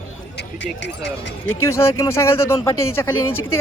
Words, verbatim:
एकवीस हजार किंमत सांगाल तर दोन पाटी याच्या खाली याची किती